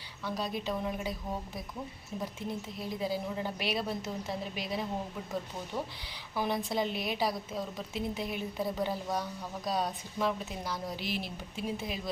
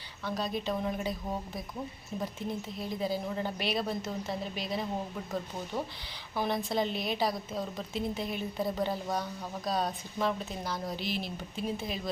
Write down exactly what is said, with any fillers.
ಹಂಗಾಗಿ ಟೌನ್ ಒಳಗಡೆ ಹೋಗಬೇಕು, ಬರ್ತೀನಿ ಅಂತ ಹೇಳಿದ್ದಾರೆ. ನೋಡೋಣ, ಬೇಗ ಬಂತು ಅಂತಂದರೆ ಬೇಗನೆ ಹೋಗ್ಬಿಟ್ಟು ಬರ್ಬೋದು. ಒಂದೊಂದ್ಸಲ ಲೇಟ್ ಆಗುತ್ತೆ, ಅವ್ರು ಬರ್ತೀನಿ ಅಂತ ಹೇಳಿರ್ತಾರೆ ಬರಲ್ವಾ, ಆವಾಗ ಸಿಟ್ಟು ಮಾಡಿಬಿಡ್ತೀನಿ ನಾನು. ಅರಿ ನೀನು ಬರ್ತೀನಿ ಅಂತ ಹೇಳಿ